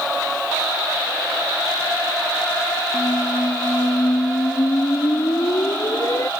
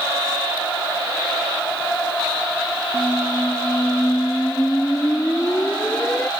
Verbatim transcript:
Mm-hmm.